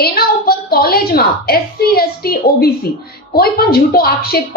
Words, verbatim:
એના ઉપર કોલેજમાં એસસી એસટી ઓબીસી કોઈ પણ જૂઠો આક્ષેપ